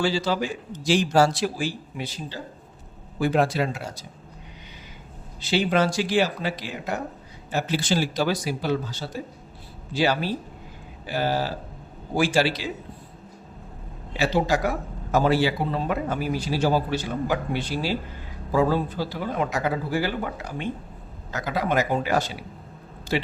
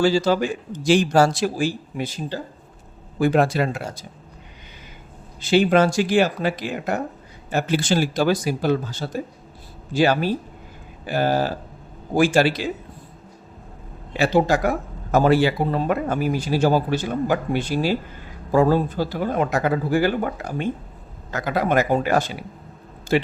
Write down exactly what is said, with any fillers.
চলে যেতে হবে যেই ব্রাঞ্চে ওই মেশিনটা ওই ব্রাঞ্চের আন্ডারে আছে, সেই ব্রাঞ্চে গিয়ে আপনাকে একটা অ্যাপ্লিকেশন লিখতে হবে সিম্পল ভাষাতে, যে আমি ওই তারিখে এত টাকা আমার এই অ্যাকাউন্ট নম্বরে আমি মেশিনে জমা করেছিলাম, বাট মেশিনে প্রবলেম হতে হলে আমার টাকাটা ঢুকে গেল, বাট আমি টাকাটা আমার অ্যাকাউন্টে আসেনি।